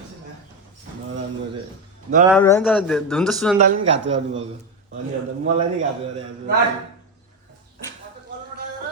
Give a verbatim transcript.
नराम्रो रे नराम्रो नि तर हुन त सुनन्दाले नि घात गर्नुभएको अनि मलाई नि घात गरे आज